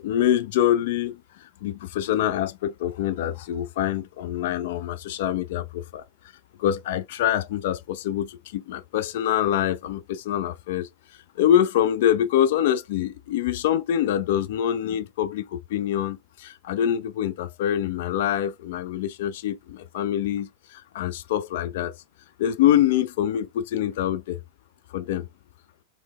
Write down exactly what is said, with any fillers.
majorly the professional aspect of me that you will find online or my social media profile, because I try as much as possible to keep my personal life and my personal affairs away from there. Because honestly, if it's something that does not need public opinion, I don't need people interfering in my life, in my relationship, in my family, and stuff like that. There's no need for me putting it out there for them.